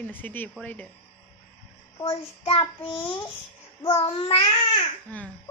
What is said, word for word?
फरायनोसै they फरायदो। Post office Bhoma